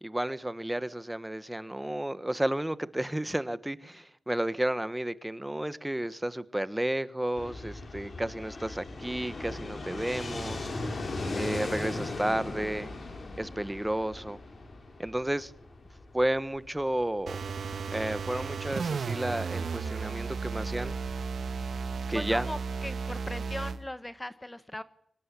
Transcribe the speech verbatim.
Igual mis familiares, o sea, me decían: "No", o sea, lo mismo que te dicen a ti, me lo dijeron a mí de que: "No, es que estás superlejos, este, casi no estás aquí, casi no te vemos, eh, regresas tarde, es peligroso". Entonces, fue mucho, eh, fueron muchas así la el cuestionamiento que me hacían, que Fue ya como que por presión los dejaste los trabajos.